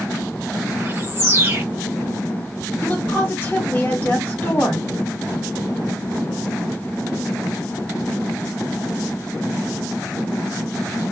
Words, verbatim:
Look positively at death's door.